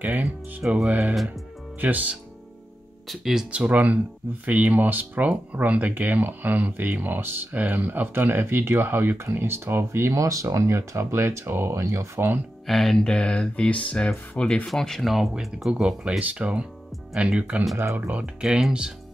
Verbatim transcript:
Okay, so uh, just to, is to run VMOS Pro, run the game on VMOS. Um, I've done a video how you can install VMOS on your tablet or on your phone, and uh, this uh, fully functional with Google Play Store, and you can download games